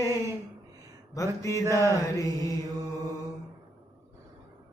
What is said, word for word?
ಭಕ್ತಿದಾರಿಯು